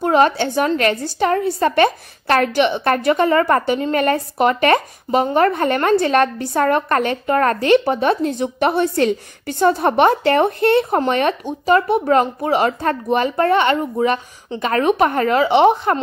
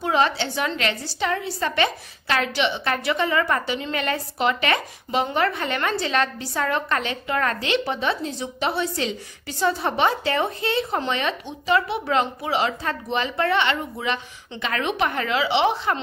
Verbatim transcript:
পুৰত এজন ৰেজিষ্ট্ৰাৰ হিচাপে কাৰ্যকালৰ পাতনি মেলাই স্কটে বংগৰ ভালেমান জিলাত বিচাৰক কালেক্টৰ আদি পদত নিযুক্ত হৈছিল পিছত হ'ব তেওঁ সেই সময়ত উত্তৰ পূব ৰংপুৰ অৰ্থাৎ গোৱালপাৰা আৰু গাৰু পাহাৰৰ অসাম